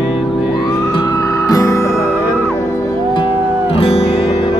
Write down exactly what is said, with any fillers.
(no speech)